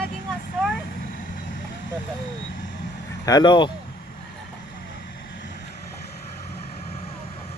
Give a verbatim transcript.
Hello.